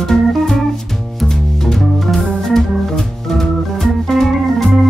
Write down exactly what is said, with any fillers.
(no speech)